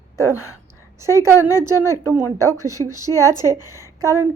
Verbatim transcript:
তো সেই কারণের জন্য একটু মনটাও খুশি খুশি আছে, কারণ